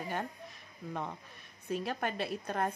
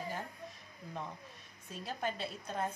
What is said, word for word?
kan nol. Sehingga pada iterasi